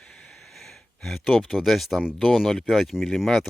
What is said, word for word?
Тобто десь там до нуль цілих п'ять міліметрів